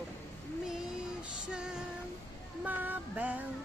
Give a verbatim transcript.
Michelle, ma belle,